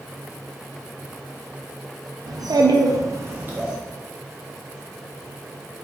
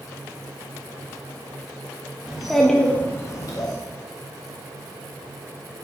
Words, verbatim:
I do.